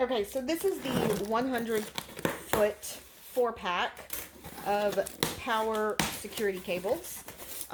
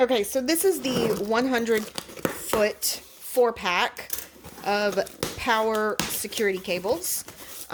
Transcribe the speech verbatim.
Okay, so this is the one hundred foot four pack of power security cables.